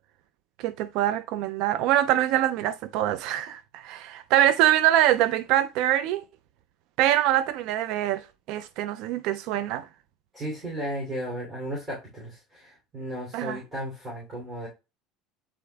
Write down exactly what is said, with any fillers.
que te pueda recomendar. O bueno, tal vez ya las miraste todas. También estuve viendo la de The Big Bang Theory, pero no la terminé de ver. Este, no sé si te suena. Sí, sí, la he llegado a ver algunos capítulos. No soy Ajá. tan fan como de